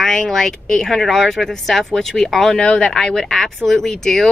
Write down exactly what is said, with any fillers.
buying like eight hundred dollars worth of stuff, which we all know that I would absolutely do.